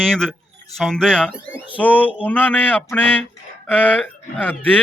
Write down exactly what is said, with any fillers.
ਨੀਂਦ ਸੌਂਦੇ ਆ। ਸੋ ਉਹਨਾਂ ਨੇ ਆਪਣੇ ਦੇਸ਼